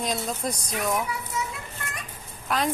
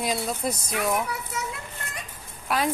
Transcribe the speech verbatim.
yanında taşıyor. Ben